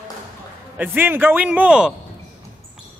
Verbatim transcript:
Azim, go in more!